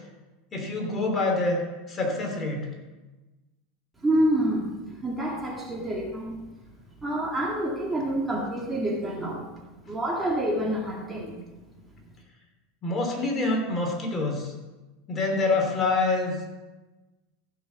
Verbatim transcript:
if you go by their success rate. Hmm, that's actually terrifying. Uh, I'm looking at them completely different now. What are they even hunting? Mostly they hunt mosquitoes. Then there are flies,